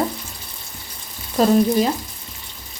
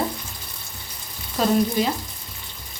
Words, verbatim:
करून घेऊया.